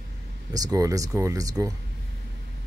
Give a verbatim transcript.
Let's go, let's go, let's go.